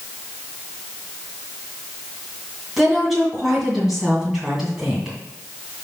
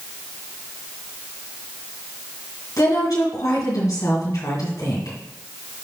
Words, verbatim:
Then Ojo quieted himself and tried to think.